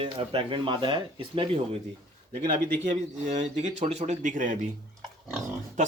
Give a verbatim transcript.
Pregnant मादा है, इसमें भी हो गई थी, लेकिन अभी देखिए अभी देखिए छोटे छोटे दिख रहे हैं अभी।